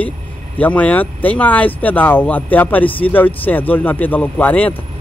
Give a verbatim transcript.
E amanhã tem mais pedal, até Aparecida oitocentos. Hoje nós pedalou quarenta.